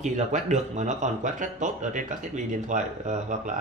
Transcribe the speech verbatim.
chỉ là quét được mà nó còn quét rất tốt ở trên các thiết bị điện thoại uh, hoặc là